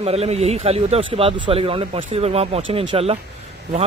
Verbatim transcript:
मरहले में यही खाली होता है। उसके बाद उस वाले ग्राउंड में पहुँचते हैं, जब वहाँ पहुँचेंगे इंशाल्लाह वहाँ